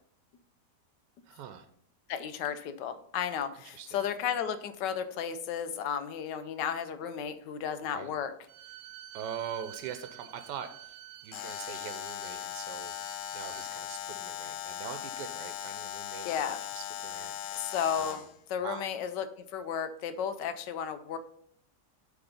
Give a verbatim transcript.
Huh. that you charge people. I know. So Interesting. they're kinda looking for other places. Um, he, you know, he now has a roommate who does not Okay. work. Oh, see, that's the problem. I thought you was gonna say he has a roommate, and so now he's kinda splitting the rent, and that would be good, right? Finding a roommate, Yeah. you split the rent. So Um, the wow. roommate is looking for work. They both actually wanna work